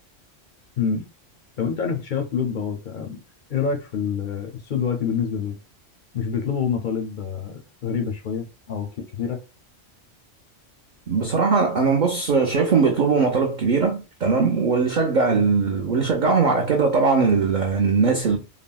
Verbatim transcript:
مم. لو انت عارف تشتغل في الويب اهو، تمام، ايه رايك في ال- السوق دلوقتي بالنسبه للويب؟ مش بيطلبوا مطالب آه، غريبه شويه او ك- كتيره؟ بصراحة أنا بص شايفهم بيطلبوا مطالب كبيرة، تمام، واللي شجع ال... واللي شجعهم على كده طبعا ال... الناس